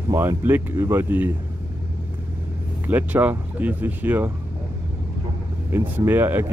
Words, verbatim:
Mal ein Blick über die Gletscher, die sich hier ins Meer ergeben.